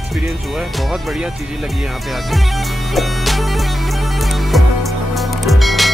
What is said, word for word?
Experience हुआ है, बहुत बढ़िया चीज़ें लगी यहाँ पे आके।